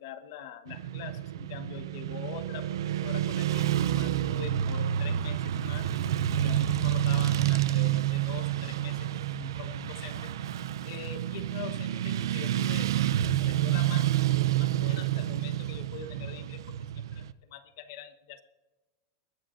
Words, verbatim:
dar la, las clases. En cambio, llegó otra profesora con la que estuve por tres meses más, y a mí me rotaban alrededor de dos o tres meses con un docente. Eh, y esta docente que me dio la más, más buena hasta el momento que yo pude tener de inglés, porque siempre las matemáticas eran ya